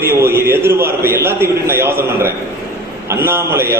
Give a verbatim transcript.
எதிர்பார்ப்பு எல்லாத்தையும் விட்டு நான் யோசனை பண்றேன். அண்ணாமலை